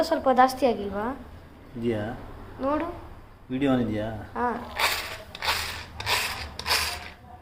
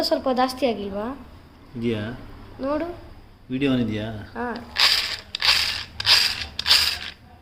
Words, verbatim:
ಸ್ವಲ್ಪ ಜಾಸ್ತಿ ಆಗಿಲ್ವಾ? ಇದೆಯಾ ನೋಡು, ವಿಡಿಯೋ ಆನ್ ಇದೆಯಾ? ಹಾಂ.